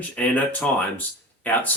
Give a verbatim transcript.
and at times outside